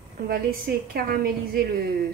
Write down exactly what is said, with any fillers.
On va laisser caraméliser le